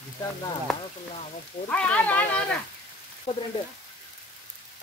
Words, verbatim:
விசால் தான் அவன் முப்பத்தி ரெண்டு